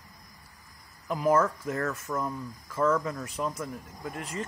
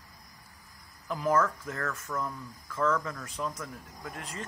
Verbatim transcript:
a mark there from carbon or something, but as you